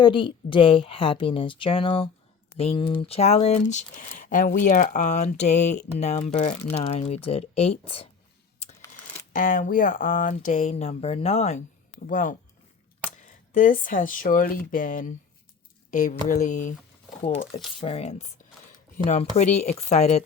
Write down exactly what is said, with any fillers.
thirty day happiness journaling challenge, and we are on day number nine. We did eight and we are on day number nine. Well, this has surely been a really cool experience. You know, I'm pretty excited